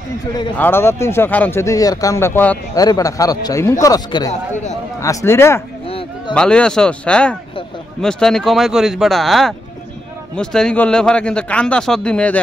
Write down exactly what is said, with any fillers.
আট হাজার তিনশো কারণ যদি এর কানটা কত আরে বেটা খরচ ইমন খরচ করে আসলি রে ভালোই আছস হ্যাঁ মুস্তানি কমাই করিস বেটা হ্যাঁ মুস্তানি করলে পরে কিন্তু কান্দা সর্দি মেয়ে